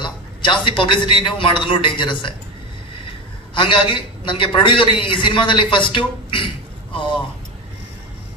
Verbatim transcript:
ಜಾಸ್ತಿ ಪಬ್ಲಿಸಿಟಿ ಮಾಡೋದು ಡೇಂಜರಸ್. ಹಾಗಾಗಿ ನನಗೆ ಪ್ರೊಡ್ಯೂಸರ್ ಈ ಸಿನಿಮಾದಲ್ಲಿ ಫಸ್ಟು